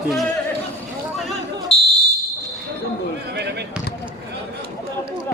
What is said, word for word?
तीन